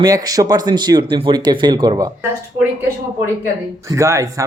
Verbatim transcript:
আমি একশো percent sure তুমি পরীক্ষায় ফেল করবা। জাস্ট পরীক্ষার সময় পরীক্ষা দিই গাইস।